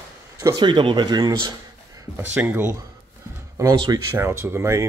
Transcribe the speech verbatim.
It's got three double bedrooms, a single, an ensuite shower to the main,